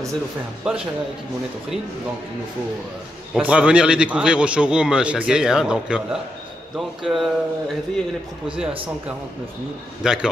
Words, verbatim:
On pourra venir les découvrir au showroom Chalgay, hein, donc. Voilà. Donc, euh, elle est proposée à cent quarante-neuf mille. D'accord.